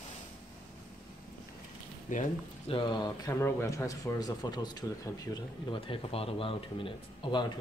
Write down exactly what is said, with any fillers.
Then the camera will transfer the photos to the computer. It will take about one or two minutes. One or two